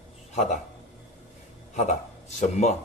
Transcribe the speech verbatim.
하다 하다什么